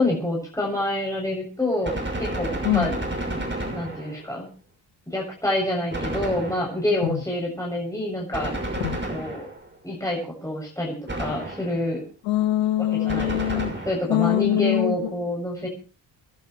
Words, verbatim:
にこう捕まえられると、結構、まあ、なんていうんですか、虐待じゃないけど、まあ、芸を教えるために、なんか、こう、痛いことをしたりとかするあわけじゃないですか。それとか、まあ、人間をあ。こう、乗せ